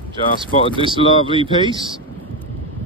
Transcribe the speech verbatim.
Just spotted this lovely piece.